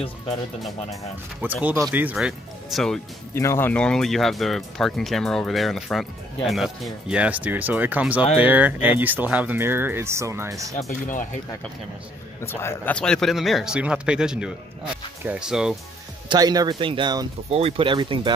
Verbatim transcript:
Feels better than the one I had. What's cool about these, right? So you know how normally you have the parking camera over there in the front? Yeah, and the, up here. Yes, dude. So it comes up I, there, yeah. and you still have the mirror. It's so nice. Yeah, but you know I hate backup cameras. That's why. That's why they put it in the mirror, so you don't have to pay attention to it. Oh. Okay, so tightened everything down before we put everything back.